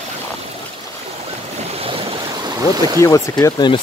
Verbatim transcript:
Вот такие вот секретные места.